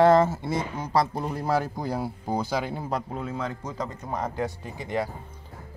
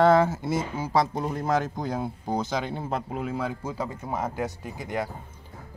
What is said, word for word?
ini empat puluh lima ribu, yang besar ini empat puluh lima ribu, tapi cuma ada sedikit ya.